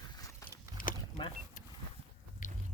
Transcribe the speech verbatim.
มา